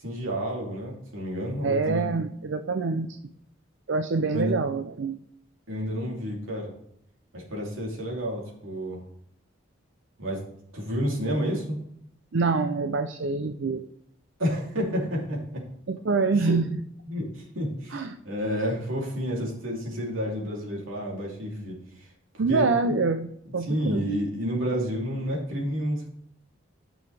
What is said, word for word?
Sem diálogo, né? Se não me engano, ou tem. É, exatamente. Eu achei bem Eu ainda, legal, assim. eu ainda não vi, cara. Mas parece ser, ser legal, tipo. Mas tu viu no cinema isso? Não, eu baixei e vi. E foi. É fofinha essa sinceridade do brasileiro, falar, ah, baixei e vi. Porque, É, eu, com sim, certeza. e, e no Brasil não é crime nenhum